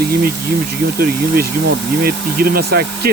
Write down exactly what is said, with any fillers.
yigirma ikki, yigirma uch, yigirma to'rt, yigirma besh, yigirma olti, yigirma sakkiz